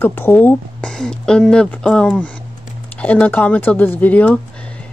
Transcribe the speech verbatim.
a poll in the um in the comments of this video,